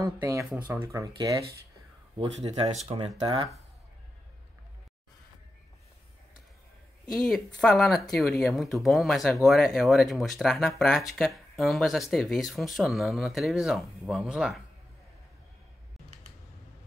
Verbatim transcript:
não tem a função de Chromecast. Outros detalhes a comentar. E falar na teoria é muito bom, mas agora é hora de mostrar na prática ambas as T Vs funcionando na televisão. Vamos lá.